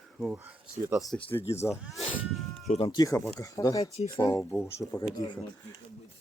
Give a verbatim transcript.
О, Света следит за... Что там, тихо пока? Пока да? Тихо. Слава Богу, что пока тихо.